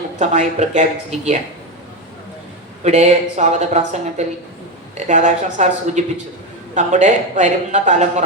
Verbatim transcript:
മുക്തമായി പ്രഖ്യാപിച്ചിരിക്കുകയാണ്. ഇവിടെ സ്വാഗത പ്രസംഗത്തിൽ രാധാകൃഷ്ണൻ സാർ സൂചിപ്പിച്ചു, നമ്മുടെ വരുന്ന തലമുറ